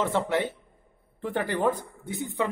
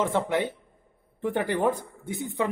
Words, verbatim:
power supply two hundred thirty volts. This is from